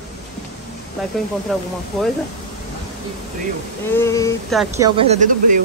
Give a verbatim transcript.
Vai que eu encontrei alguma coisa. Que frio. Eita, aqui é o verdadeiro breu.